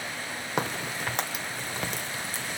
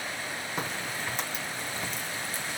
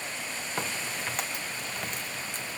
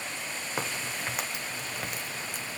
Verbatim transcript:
(no speech)